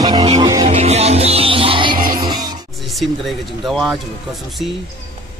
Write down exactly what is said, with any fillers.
Sim kere ke jing dawa julu konstruksi